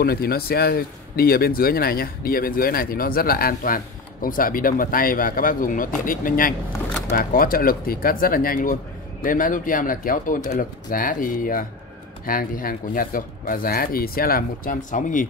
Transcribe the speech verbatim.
này thì nó sẽ đi ở bên dưới như này nhá, đi ở bên dưới này thì nó rất là an toàn, không sợ bị đâm vào tay, và các bác dùng nó tiện ích, nó nhanh và có trợ lực thì cắt rất là nhanh luôn. Lên mã giúp cho em là kéo tôn trợ lực, giá thì hàng thì hàng của Nhật rồi, và giá thì sẽ là một trăm sáu mươi nghìn.